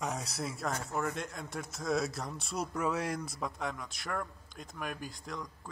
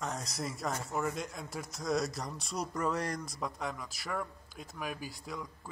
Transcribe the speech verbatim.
I think I have already entered uh, Gansu province, but I'm not sure. It may be still quick.